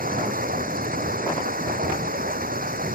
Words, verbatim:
(no speech)